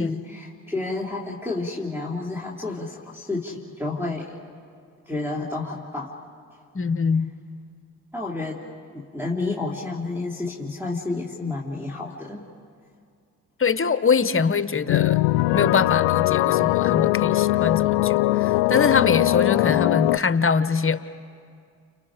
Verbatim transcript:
觉得他的个性啊，或是他做的什么事情，就会觉得都很棒。嗯哼。那我觉得能迷偶像这件事情，算是也是蛮美好的。对，就我以前会觉得没有办法理解为什么他们可以喜欢这么久，但是他们也说，就可能他们看到这些